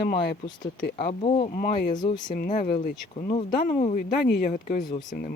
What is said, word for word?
немає пустоти, або має зовсім невеличку. Ну, в даному, в даній ягодці ось зовсім немає.